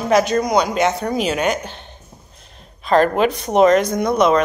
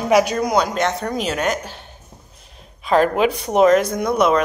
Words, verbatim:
Bedroom, one bathroom unit. Hardwood floors in the lower